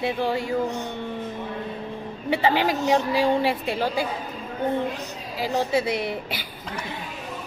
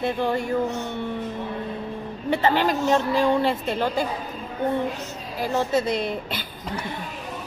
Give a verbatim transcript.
Le doy un... Me, también me, me horneé un este elote, un elote de...